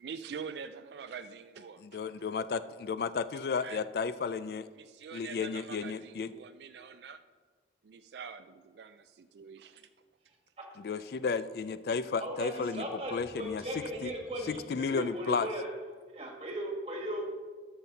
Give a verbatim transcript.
Misioni atakama kazingua. Ndio ndio matatizo ndio matatizo ya, ya taifa lenye yenye yenye mimi naona ni sawa kutokana na situation. Ndio shida yenye taifa taifa lenye population ya sixty million plus.